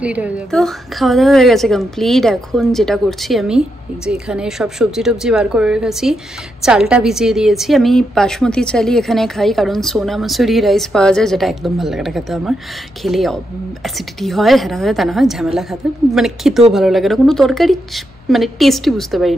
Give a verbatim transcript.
তো খাওয়া দাওয়া হয়ে গেছে কমপ্লিট। এখন যেটা করছি আমি এই যে এখানে সব সবজি টবজি বার করে রেখেছি, চালটা ভিজিয়ে দিয়েছি। আমি বাসমতি চালই এখানে খাই, কারণ সোনা মসুরি রাইস পাওয়া যায়, যেটা একদম ভালো লাগে না খেতে। আমার খেলে অ্যাসিডিটি হয়, হ্যাঁ হয় তা না হয়, ঝামেলা খেতে, মানে খেতেও ভালো লাগে না, কোনো তরকারি মানে টেস্টই বুঝতে পারি